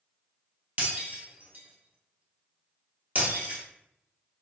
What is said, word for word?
(no speech)